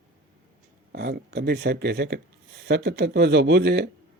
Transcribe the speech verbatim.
આ કબીર સાહેબ કહે છે કે સતતત્વ જો બૂઝે